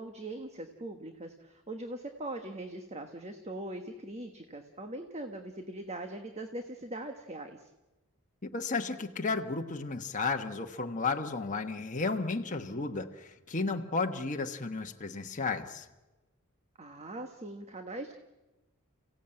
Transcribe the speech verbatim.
audiências públicas, onde você pode registrar sugestões e críticas, aumentando a visibilidade ali das necessidades reais. E você acha que criar grupos de mensagens ou formulários online realmente ajuda quem não pode ir às reuniões presenciais? Ah, sim, canais